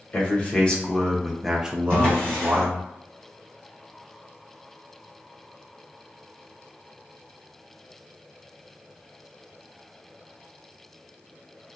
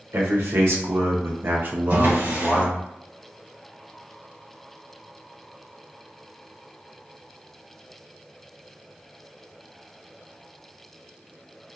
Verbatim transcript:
Every face glowed with natural love and water.